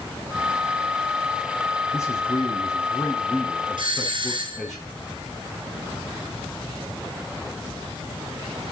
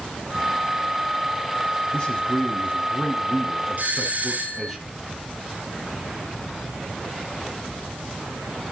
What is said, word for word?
Missus Greeley was a great reader of such books as